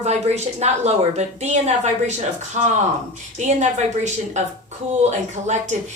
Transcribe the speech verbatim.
vibration, not lower, but be in that vibration of calm. Be in that vibration of cool and collected.